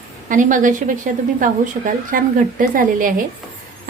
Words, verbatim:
आणि मगाशीपेक्षा तुम्ही पाहू शकाल छान घट्ट झालेले आहे.